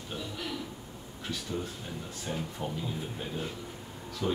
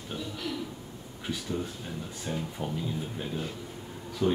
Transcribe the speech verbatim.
the crystals and the sand forming in the bladder. So